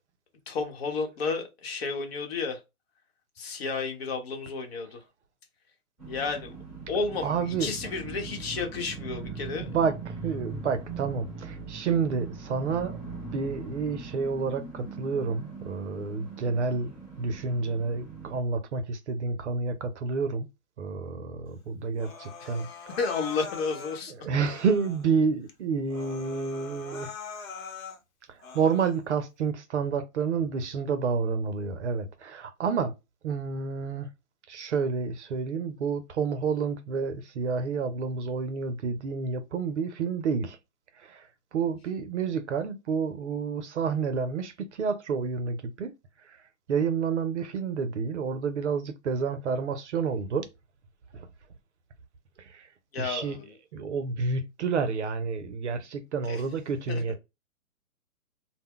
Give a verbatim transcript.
Tom Holland'la şey oynuyordu ya. Siyahi bir ablamız oynuyordu. Yani olmam. Abi, ikisi birbirine hiç yakışmıyor bir kere. Bak bak tamam. Şimdi sana bir şey olarak katılıyorum. Ee, genel düşüncene, anlatmak istediğin kanıya katılıyorum. Ee, burada gerçekten Allah razı olsun. bir e, normal bir casting standartlarının dışında davranılıyor. Evet. Ama hmm, şöyle söyleyeyim. Bu Tom Holland ve Siyahi ablamız oynuyor dediğin yapım bir film değil. Bu bir müzikal. Bu sahnelenmiş bir tiyatro oyunu gibi. Yayımlanan bir film de değil. Orada birazcık dezenformasyon oldu. Ya İşi, o büyüttüler yani. Gerçekten orada da kötü niyet